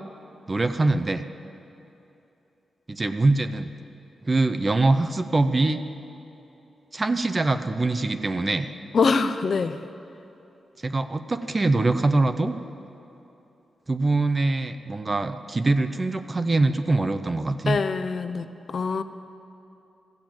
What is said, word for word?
노력하는데, 이제 문제는 그 영어 학습법이 창시자가 그분이시기 때문에 어, 네. 제가 어떻게 노력하더라도 그분의 뭔가 기대를 충족하기에는 조금 어려웠던 것 같아요. 네, 네. 아,